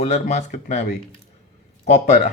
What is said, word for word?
Polar मास कितना है भाई, कॉपर।